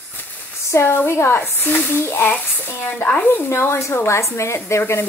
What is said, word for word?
So we got C B X, and I didn't know until the last minute they were going to be